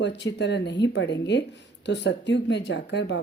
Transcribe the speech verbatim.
अच्छी तरह नहीं पढ़ेंगे तो सतयुग में जाकर बाबा